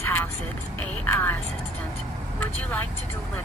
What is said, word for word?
House's A I assistant. Would you like to deliver?